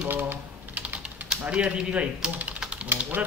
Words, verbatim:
뭐 마리아디비가 있고 뭐